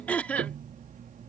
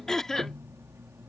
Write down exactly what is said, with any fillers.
(no speech)